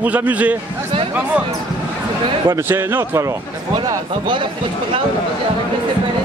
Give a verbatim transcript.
Vous amusez? C'est pas moi. Ouais, mais c'est un autre alors. Voilà, bah voilà, pourquoi tu parles?